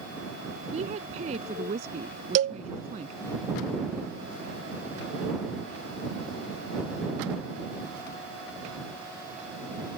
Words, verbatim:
He had paid for the whiskey, which Major Flink